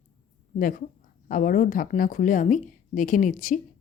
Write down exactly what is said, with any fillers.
দেখো আবারও ঢাকনা খুলে আমি দেখে নিচ্ছি